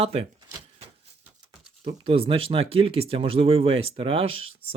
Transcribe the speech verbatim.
Тобто значна кількість, а можливо і весь тираж